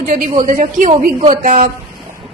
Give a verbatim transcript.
যদি বলতে চাও কি অভিজ্ঞতা